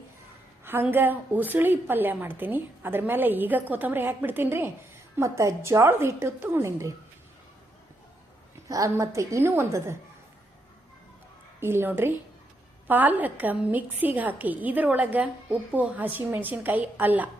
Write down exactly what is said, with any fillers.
ಹಂಗೆ ಉಸುಳಿ ಪಲ್ಯ ಮಾಡ್ತೀನಿ. ಅದ್ರ ಮೇಲೆ ಈಗ ಕೊತ್ತಂಬರಿ ಹಾಕ್ಬಿಡ್ತೀನಿ ರೀ. ಮತ್ತು ಜೋಳದ ಹಿಟ್ಟು ತೊಗೊಂಡಿನಿ ರೀ. ಮತ್ತು ಇನ್ನೂ ಒಂದದ ಇಲ್ಲಿ ನೋಡ್ರಿ, ಪಾಲಕ ಮಿಕ್ಸಿಗೆ ಹಾಕಿ ಇದ್ರೊಳಗೆ ಉಪ್ಪು, ಹಸಿಮೆಣಸಿನ್ಕಾಯಿ, ಅಲ್ಲ